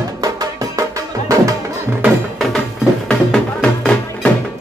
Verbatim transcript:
(no speech)